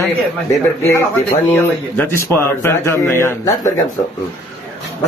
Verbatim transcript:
Beverly Cliff, Tiffany, that is po, uh, per gram na yan. Lahat per grams to.